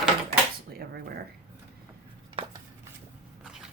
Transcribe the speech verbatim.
They're absolutely everywhere.